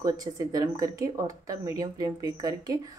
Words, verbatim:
को अच्छे से गर्म करके और तब मीडियम फ्लेम पे करके